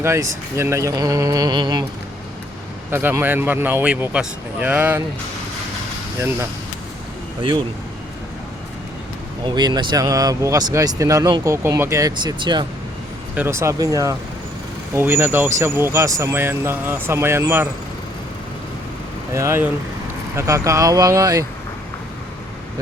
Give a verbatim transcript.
Guys, yan na yung taga Myanmar na uwi bukas. Ayan. Yan na. Ayun. Uwi na siya uh, bukas guys. Tinanong ko kung mag-exit siya. Pero sabi niya, uwi na daw siya bukas sa, Mayan, uh, sa Myanmar. Kaya ayun. Nakakaawa nga eh.